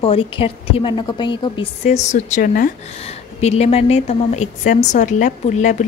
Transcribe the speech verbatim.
परीक्षार्थी मानक पई एक विशेष सूचना पिले माने तम एग्जाम सरला बुला